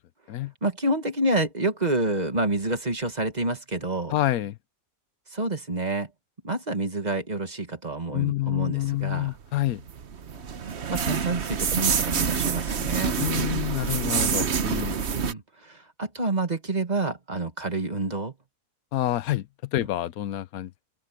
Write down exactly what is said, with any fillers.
そうね。ま、基本的にはよく、ま、水が推奨されていますけど、はい。そうですね、まずは水がよろしいかとは思うーう思うんですん、が、はい。ま、炭酸水とかもいいかな気がしますね。うーん、なるほどなるほど。うん。うん。あとは、ま、できれば、あの、軽い運動ああ、はい。例えばどんな感じ